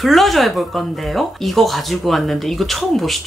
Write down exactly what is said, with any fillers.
블러셔 해볼 건데요. 이거 가지고 왔는데 이거 처음 보시죠?